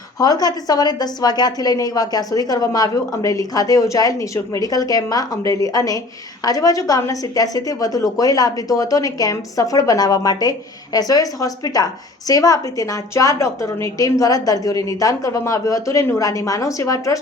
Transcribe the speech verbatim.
Hall ખાતે સવારે દસ વાગ્યાથી લઈને એક વાગ્યા સુધી કરવામાં આવ્યું. અમરેલી ખાતે યોજાયેલ નિઃશુલ્ક મેડિકલ કેમ્પમાં અમરેલી અને આજુબાજુ ગામના સિત્યાસીથી વધુ લોકોએ લાભ લીધો હતો અને કેમ્પ સફળ બનાવવા માટે એસઓએસ હોસ્પિટલ સેવા આપી તેના ચાર ડોક્ટરોની ટીમ દ્વારા દર્દીઓને નિદાન કરવામાં આવ્યું હતું અને નુરાની માનવ સેવા ટ્રસ્ટ